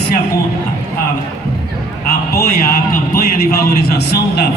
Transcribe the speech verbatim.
se a, a, a, apoia a campanha de valorização da